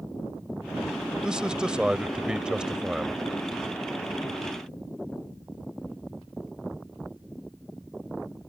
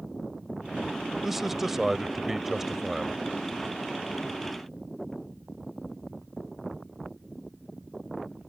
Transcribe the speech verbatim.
This is decided to be justifiable.